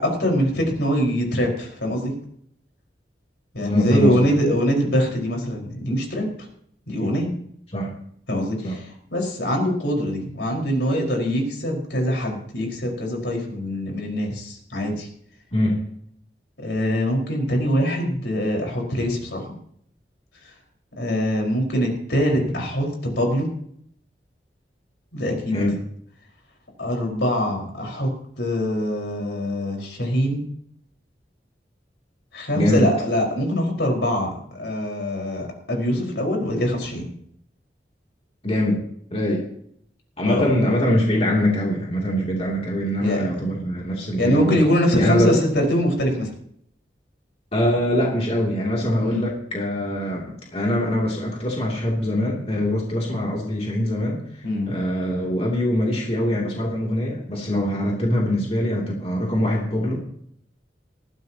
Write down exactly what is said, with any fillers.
اكتر من فكره ان هو يتراب، فاهم قصدي؟ يعني زي مم. اغنيه اغنيه البخت دي مثلا، دي مش تراب، دي اغنيه، صح فاهم قصدي؟ صح. بس عنده القدره دي، وعنده ان هو يقدر يكسب كذا حد، يكسب كذا طائفه من من الناس عادي. مم. آه ممكن تاني واحد آه احط ليجاسي بصراحه. آه ممكن التالت احط بابلو، ده اكيد. مم. أربعة أحط آه، شاهين. خمسة لأ جامد. لأ ممكن أحط أربعة آه، أبي يوسف الأول، وبعد كده خمسة شاهين. جامد رايق. عامة اه عامة أنا مش بعيد عنك أوي، عامة أنا مش بعيد عنك أوي، إن أنا يعني يعتبر نفس يعني ممكن ال يكونوا نفس يعني الخمسة، أنا بس ترتيبهم مختلف مثلا. آه لا مش قوي، يعني مثلا هقول مم. لك آه انا انا بس انا كنت بسمع شهاب زمان، آه كنت بسمع قصدي شاهين زمان. مم. آه وابيو ماليش فيه قوي، يعني بسمع له كام اغنيه، بس لو هرتبها بالنسبه لي هتبقى رقم واحد بوبلو.